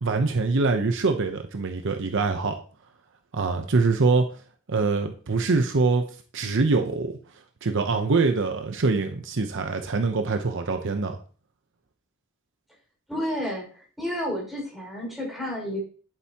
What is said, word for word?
完全依赖于设备的这么一个一个爱好啊，就是说，呃，不是说只有这个昂贵的摄影器材才能够拍出好照片的。对，因为我之前去看了一